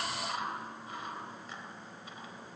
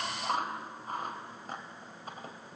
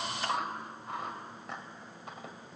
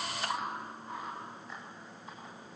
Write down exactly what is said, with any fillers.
(no speech)